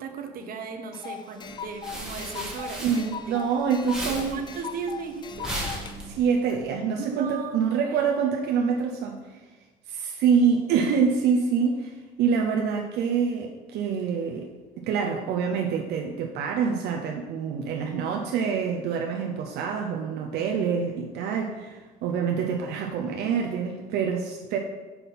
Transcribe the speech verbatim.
esta cortica de no sé cuánto, de como de seis horas. No, esto son... ¿Cuántos días me dijiste? Siete días, no sé cuánto, no recuerdo cuántos kilómetros son. Sí, sí, sí, y la verdad que, que claro, obviamente te, te paras, o sea, te, en las noches duermes en posadas o en hoteles y tal, obviamente te paras a comer, pero... pero